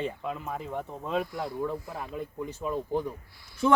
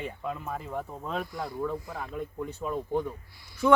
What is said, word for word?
પણ મારી વાત ઓબળ, પેલા રોડ ઉપર આગળ એક પોલીસ વાળો ઊભો હતો. શું